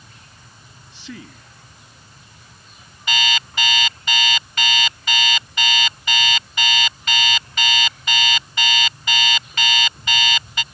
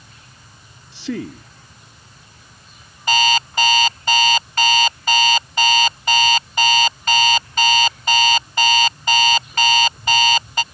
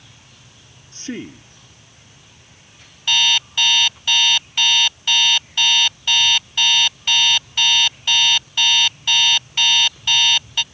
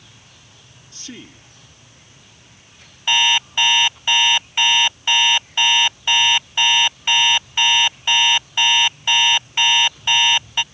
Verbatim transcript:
C.